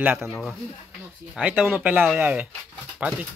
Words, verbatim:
Plátano. Ahí está uno pelado, ya ve. Pati.